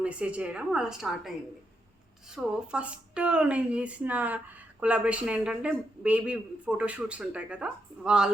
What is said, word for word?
Message చేయడం అలా start అయింది. సో ఫస్ట్ నేను చేసిన కొలాబరేషన్ ఏంటంటే బేబీ ఫోటోషూట్స్ ఉంటాయి కదా, వాళ్ళ